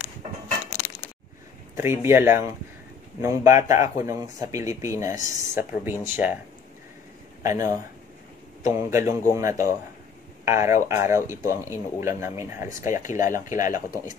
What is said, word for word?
Trivia lang, nung bata ako nung sa Pilipinas, sa probinsya, ano, tong galunggong na to, araw-araw ito ang inuulam namin halos, kaya kilalang kilala ko tong